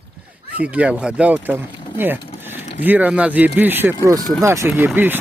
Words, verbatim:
Фіг я вгадав там. Ні, віра в нас є більше, просто наших є більше.